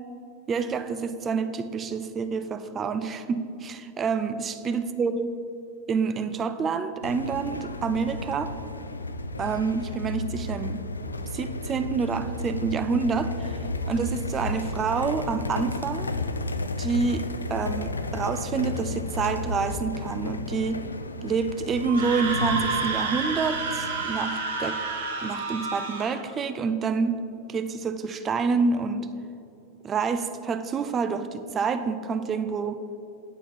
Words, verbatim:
Ja, ich glaube, das ist so eine typische Serie für Frauen. Ähm, es spielt so in, in Schottland, England, Amerika. Ähm, ich bin mir nicht sicher, im siebzehnten oder achtzehnten Jahrhundert. Und das ist so eine Frau am Anfang, die ähm, rausfindet, dass sie Zeitreisen kann. Und die lebt irgendwo im zwanzigsten Jahrhundert nach, der, nach dem Zweiten Weltkrieg, und dann geht sie so zu Steinen und reist per Zufall durch die Zeit und kommt irgendwo